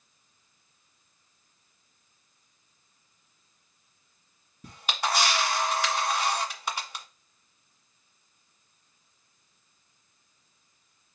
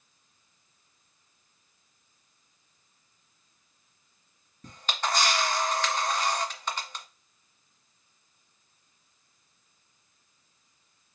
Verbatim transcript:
(no speech)